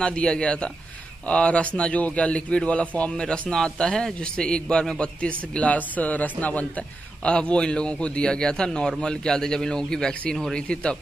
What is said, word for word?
दिया गया था। रसना जो हो गया लिक्विड वाला फॉर्म में रसना आता है, जिससे एक बार में बत्तीस गिलास रसना बनता है, वो इन लोगों को दिया गया था। नॉर्मल क्या था जब इन लोगों की वैक्सीन हो रही थी तब।